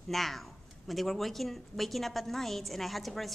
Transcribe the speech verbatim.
Now, when they were waking waking up at night and I had to brush